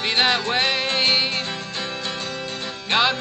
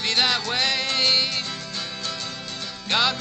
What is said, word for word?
be that way. God